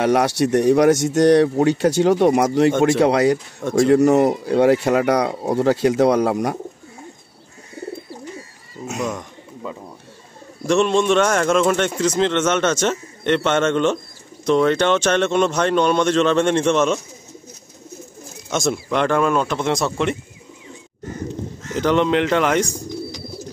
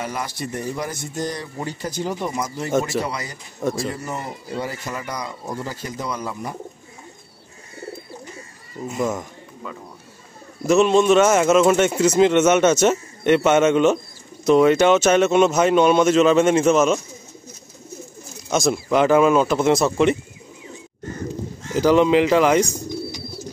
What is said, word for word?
Last শীতে। এবারে শীতে পরীক্ষা ছিল তো, মাধ্যমিক পরীক্ষা ভাইয়ের, ওই জন্য এবারে খেলাটা অতটা খেলতে পারলাম না। বাহ, দেখুন বন্ধুরা, এগারো ঘন্টা একত্রিশ মিনিট রেজাল্ট আছে এই পায়রাগুলো। তো এটাও চাইলে কোনো ভাই নর্মাদি জোড়া বেঁধে নিতে পারো। আসুন পায়রাটা আমরা নটটা প্রথমে শক করি। এটা হলো মেলটার আইস।